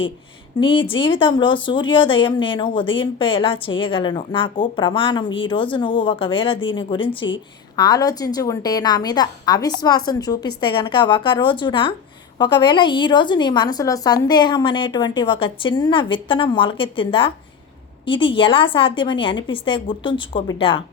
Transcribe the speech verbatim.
నీ జీవితంలో సూర్యోదయం నేను ఉదయింపేలా చేయగలను. నాకు ప్రమాణం. ఈరోజు నువ్వు ఒకవేళ దీని గురించి ఆలోచించి ఉంటే, నా మీద అవిశ్వాసం చూపిస్తే గనక, ఒక రోజున ఒకవేళ ఈరోజు నీ మనసులో సందేహం అనేటువంటి ఒక చిన్న విత్తనం మొలకెత్తిందా, ఇది ఎలా సాధ్యమని అనిపిస్తే గుర్తుంచుకో బిడ్డ,